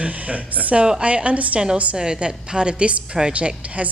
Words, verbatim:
So I understand also that part of this project has